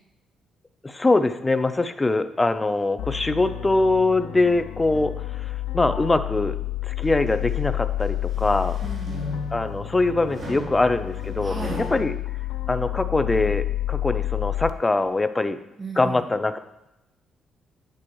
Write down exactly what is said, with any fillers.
そうですね、まさしく、あの、こう仕事でこう、まあ、うまく付き合いができなかったりとか、うんうん。あの、そういう場面ってよくあるんですけど、はい。やっぱり、あの、過去で過去にそのサッカーをやっぱりうん。頑張ったな